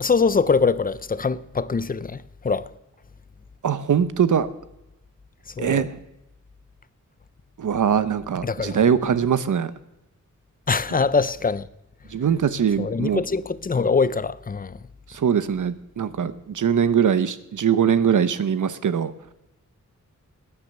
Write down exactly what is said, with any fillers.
そうそうそう、これこれこれ。ちょっとかんパック見せるね。ほら。あ、本当だ。そう。え、うわー、なんかだから、時代を感じますね。確かに。自分たちそう、でもニコも、チンこっちの方が多いから。うん。そうですね、なんかじゅうねんぐらい、じゅうごねんぐらい一緒にいますけど、